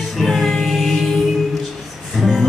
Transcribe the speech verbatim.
Strange.